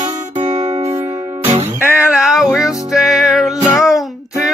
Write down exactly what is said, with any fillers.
And I will stay alone till